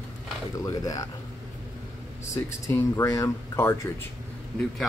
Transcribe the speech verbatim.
Take a look at that. sixteen gram cartridge. New cal